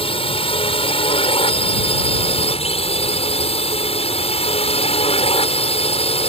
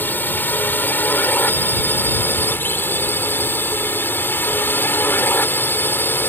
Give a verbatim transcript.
(no speech)